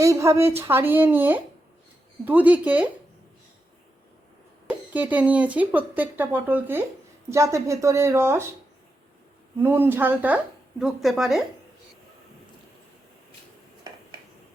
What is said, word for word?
এইভাবে ছাড়িয়ে নিয়ে দুদিকে কেটে নিয়েছি প্রত্যেকটা পটলকে, যাতে ভেতরে রস নুন ঝালটা ঢুকতে পারে।